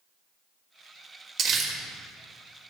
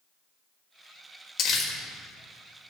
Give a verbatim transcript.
(no speech)